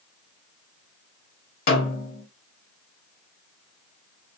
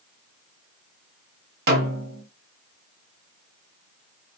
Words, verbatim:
(no speech)